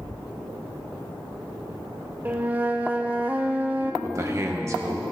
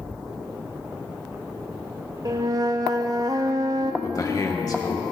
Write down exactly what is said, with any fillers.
The hands go